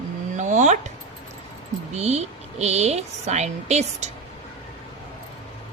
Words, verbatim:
not be a scientist.